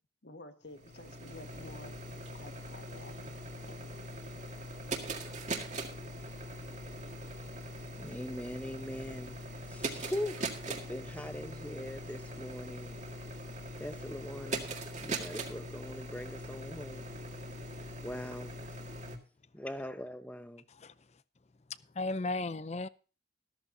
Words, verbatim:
worth it because we get more advertising. Amen, amen. Whew, it's been hot in here this morning. Pastor LaWanda, you might as well go on and bring us on home. Wow. Wow, wow, wow. Amen. Yeah.